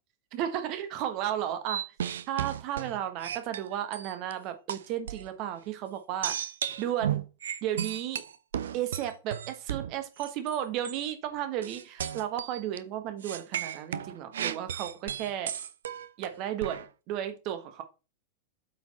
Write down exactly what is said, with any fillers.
ของเราเหรออะถ้าถ้าเป็นเรานะก็จะดูว่าอันนั้นนะแบบเออเจนจริงหรือเปล่าที่เขาบอกว่าด่วนเดี๋ยวนี้ ASAP แบบ as soon as possible เดี๋ยวนี้ต้องทำเดี๋ยวนี้เราก็คอยดูเองว่ามันด่วนขนาดนั้นจริงๆหรอหรือว่าเขาก็แค่อยากได้ด่วนด้วยตัวของเขา